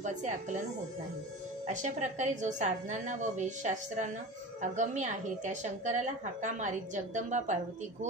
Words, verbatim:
तत्वाचे आकलन होत नाही। अशा प्रकारे जो साधनांना व वेदशास्त्रांना अगम्य आहे त्या शंकराला हाका मारीत जगदंबा पार्वती घोर